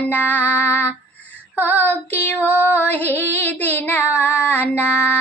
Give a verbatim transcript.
हो कि वो ही दिनवाना।